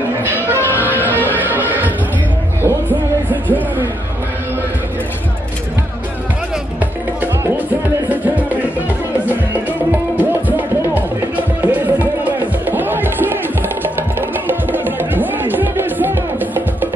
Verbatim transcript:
One time, ladies and gentlemen. One time, ladies and gentlemen. One time, come on. Ladies and gentlemen. All right, cheers. Rise up yourselves.